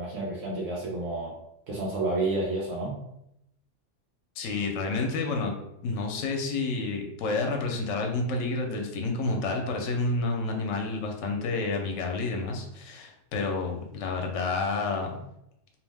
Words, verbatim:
Imagino que gente que hace como, que son salvavidas y eso, ¿no? Sí, realmente, bueno, no sé si puede representar algún peligro el delfín como tal, parece un, un animal bastante amigable y demás, pero la verdad.